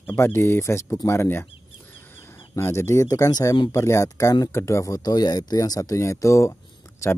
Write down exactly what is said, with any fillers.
apa di Facebook kemarin ya. Nah jadi itu kan saya memperlihatkan kedua foto, yaitu yang satunya itu